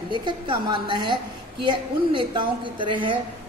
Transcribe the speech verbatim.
लेखक का मानना है कि यह उन नेताओं की तरह है